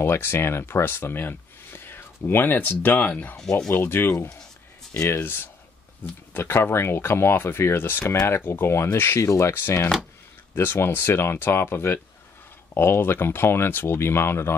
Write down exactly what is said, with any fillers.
Lexan and press them in. When it's done, what we'll do is the covering will come off of here. The schematic will go on this sheet of Lexan. This one will sit on top of it. All of the components will be mounted on